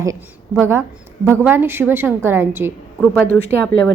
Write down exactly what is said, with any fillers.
आहे. बघा, भगवान शिवशंकरांची कृपादृष्टी आपल्यावर